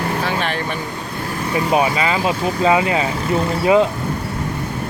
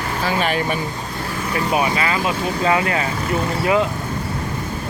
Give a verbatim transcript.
ข้างในมันเป็นบ่อน้ำพอทุบแล้วเนี่ยยุงมันเยอะ